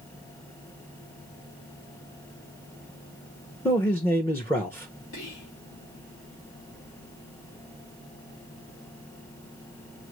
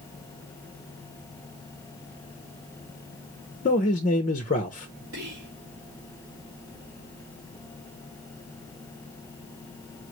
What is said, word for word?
though his name is Ralph. D.